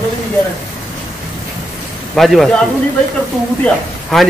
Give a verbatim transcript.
भाजी भाजी भाई करतूत आ। हाँ